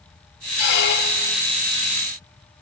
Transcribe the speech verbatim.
(no speech)